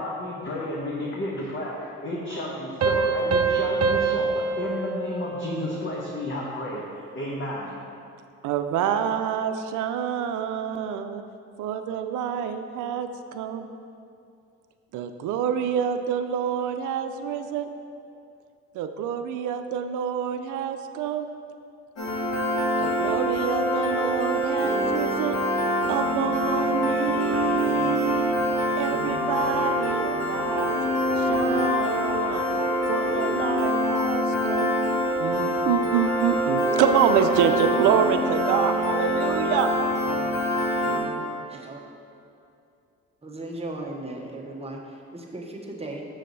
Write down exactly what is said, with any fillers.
We pray and we decree and declare it shall be so and it shall be so. In the name of Jesus Christ, we have prayed. Amen. Arise, shine, for the light has come. The glory of the Lord has risen. The glory of the Lord has come. The glory of the Lord has risen upon me. Everybody arise, shine, for the light has come. Come on, Miss Ginger. Glory to God. Hallelujah. I was enjoying that, everyone. The scripture today